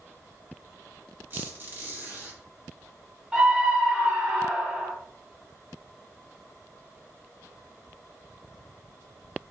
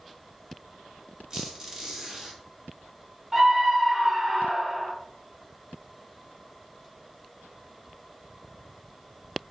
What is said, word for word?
(no speech)